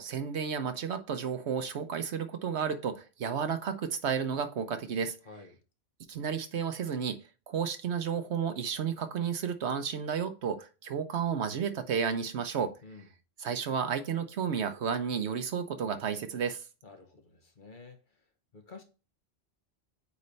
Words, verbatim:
宣伝や間違った情報を紹介することがあると柔らかく伝えるのが効果的です。はい。いきなり否定はせずに、公式な情報も一緒に確認すると安心だよと共感を交えた提案にしましょう。うん。最初は相手の興味や不安に寄り添うことが大切です。なるほどですね。昔